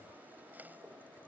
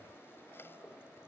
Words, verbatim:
(no speech)